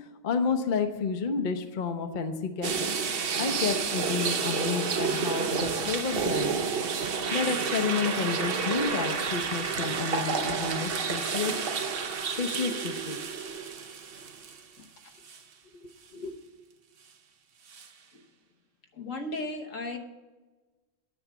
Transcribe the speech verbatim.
almost like fusion dish from a fancy cafe. I kept eating, amazed at how the flavor blends. That experiment convinced me that sweetness can unleash the most tastiest, tastiest dishes. One day I